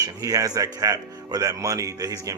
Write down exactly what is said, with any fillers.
He has that cap or that money that he's getting